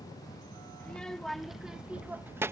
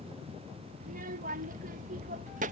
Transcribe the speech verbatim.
And then one because people